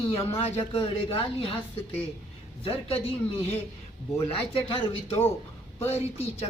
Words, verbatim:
माझ्याकडे गाली हसते, जर कधी मी हे बोलायचं ठरवितो, परी तिच्या